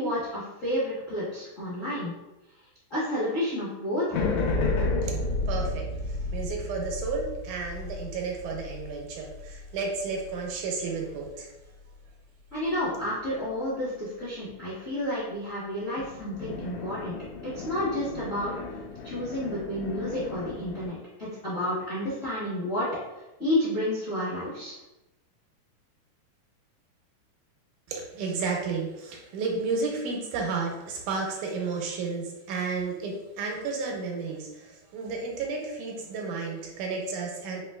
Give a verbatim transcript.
watch our favorite clips online. A celebration of both. Perfect. Music for the soul and the internet for the adventure. Let's live consciously with both. And you know, after all this discussion, I feel like we have realized something important. It's not just about choosing between music or the internet, it's about understanding what each brings to our lives. Exactly. Like music feeds the heart, sparks the emotions, and it anchors our memories. The internet feeds the mind, connects us, and